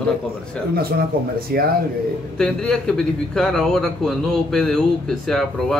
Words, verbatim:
Zona comercial. Una zona comercial. Eh. Tendría que verificar ahora con el nuevo P D U que se ha aprobado.